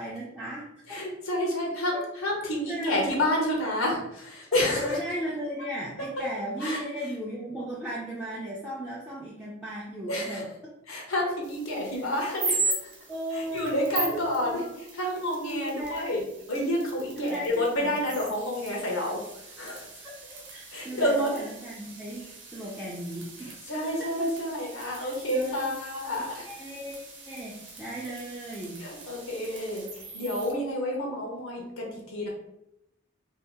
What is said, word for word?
ไปนะใช่ใช่ห้ามห้ามทิ้งอีแก่ที่บ้านเชียวนะไม่ได้เลยเนี่ยไอ้แก่นี่เนี่ยอยู่ในโครงการกันมาเนี่ยซ่อมแล้วซ่อมอีกกันปานอยู่เลยห้ามทิ้งอีแก่ที่บ้านอยู่ด้วยกันก่อนห้ามงงเงด้วยเอ้ยเรียกเขาอีแก่ในรถไม่ได้นะเดี๋ยวเขางงเงใส่เราเดินรถแต่ละกันใช้สโลแกนนี้ใช่ใช่ใช่อ่ะโอเคค่ะได้เลยโอเคเดี๋ยวยังไงไว้มาเมาท์มอยกันทีทีนะ